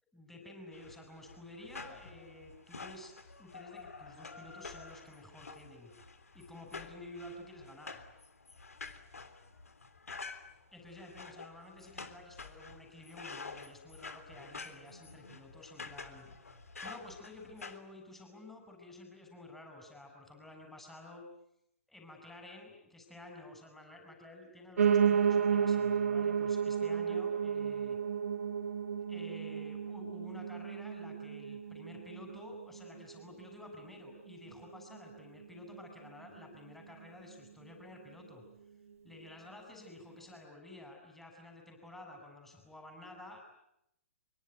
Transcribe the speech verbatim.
Depende, o sea, como escudería, eh, tú tienes interés de que tus dos pilotos sean los que mejor queden. Y como piloto individual tú quieres ganar. Entonces ya depende, o sea, normalmente sí que es verdad que suele un equilibrio muy grande y es muy raro que haya peleas entre pilotos en plan... No, pues quedo yo primero y tú segundo, porque yo siempre es muy raro, o sea, por ejemplo el año pasado en McLaren, que este año, o sea, McLaren tiene los dos pilotos arriba siempre, ¿vale? Pues este año eh, eh, hubo una carrera en la que el primer piloto, o sea, en la que el segundo piloto iba primero y dejó pasar al primer piloto para que ganara la primera carrera de su historia el primer piloto. Le dio las gracias y le dijo que se la devolvía, y ya a final de temporada, cuando no se jugaban nada,